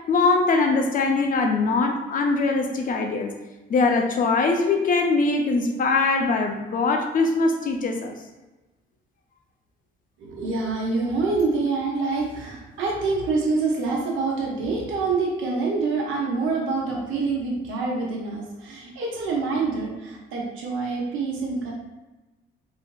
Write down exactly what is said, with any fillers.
Warmth and understanding are not unrealistic ideals. They are a choice we can make inspired by what Christmas teaches us. Yeah, you know, in the end, like, I think Christmas is less about a date on the calendar and more about a feeling we carry within us. It's a reminder that joy, peace, and